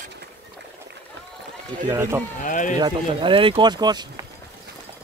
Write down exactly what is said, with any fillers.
Allez, allez, courage, courage.